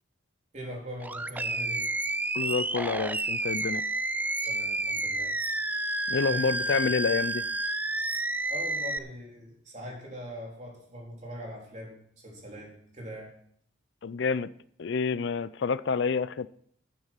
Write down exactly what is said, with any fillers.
ايه الاخبار والله؟ عامل ايه؟ كله زي الفل يا ريس، انت إيه الدنيا؟ تمام الحمد لله. ايه الاخبار؟ بتعمل ايه الايام دي؟ اه والله ساعات كده في وقت فراغ بتفرج على افلام مسلسلات كده يعني. طب جامد. ايه ما اتفرجت على ايه اخر؟